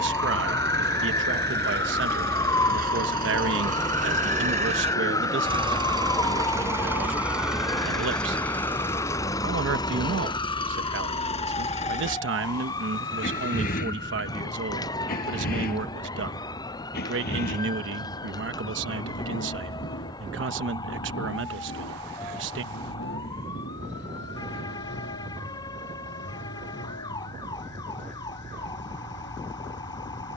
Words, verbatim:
describe be attracted by a center with a force varying as the inverse square of the distance to which the particles revolve around the ellipse. "How on earth do you know?" said Halley curiously. By this time Newton was only forty-five years old, but his main work was done. With great ingenuity, remarkable scientific insight, and consummate experimental skill, he stated